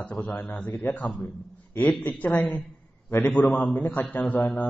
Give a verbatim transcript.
අතකො ස්වාමීන් වහන්සේගේ ටිකක් හම්බ වෙන්නේ. ඒත් එච්චරයිනේ. වැඩිපුරම හම්බෙන්නේ කච්චාන ස්වාමීන්